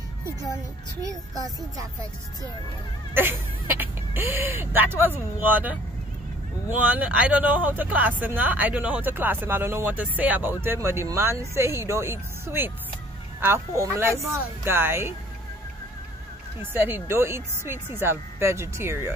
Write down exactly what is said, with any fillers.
He's going to tree because he's a vegetarian. That was one. One, I don't know how to class him now. I don't know how to class him. I don't know what to say about him. But the man say he don't eat sweets. A homeless guy. He said he don't eat sweets. He's a vegetarian.